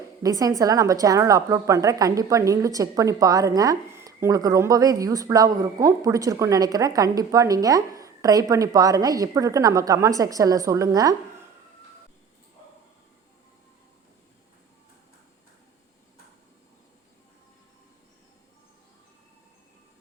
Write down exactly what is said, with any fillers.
Designs எல்லாம் நம்ம சேனலில் அப்லோட் பண்ணுறேன். கண்டிப்பாக நீங்களும் செக் பண்ணி பாருங்கள். உங்களுக்கு ரொம்பவே யூஸ்ஃபுல்லாகவும் இருக்கும், பிடிச்சிருக்குன்னு நினைக்கிறேன். கண்டிப்பாக நீங்கள் ட்ரை பண்ணி பாருங்கள். எப்படி இருக்குது நம்ம கமெண்ட் செக்ஷனில் சொல்லுங்கள்.